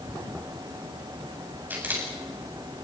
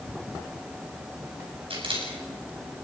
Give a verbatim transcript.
(no speech)